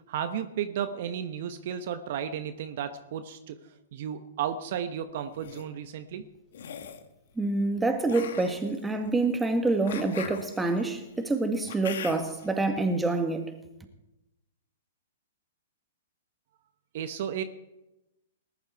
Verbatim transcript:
Have you picked up any new skills or tried anything that's pushed you outside your comfort zone recently? Hmm, that's a good question. I've been trying to learn a bit of Spanish. It's a very slow process, but I'm enjoying it. Eso, it